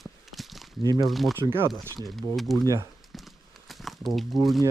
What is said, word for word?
nie miałbym o czym gadać, nie? Bo ogólnie, bo ogólnie